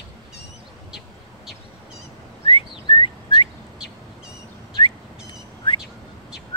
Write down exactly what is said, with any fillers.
(no speech)